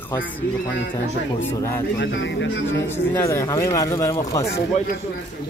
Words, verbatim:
خاصی بخوان اینترنت پرسرعت چیزی نداره، همه مردم برای ما خاصه.